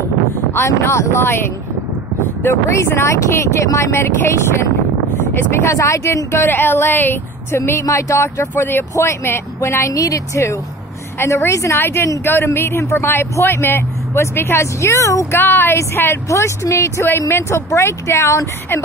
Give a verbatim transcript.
I'm not lying. The reason I can't get my medication is because I didn't go to L A to meet my doctor for the appointment when I needed to. And the reason I didn't go to meet him for my appointment was because you guys had pushed me to a mental breakdown and